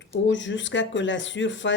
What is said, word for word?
ou jusqu'à que la surface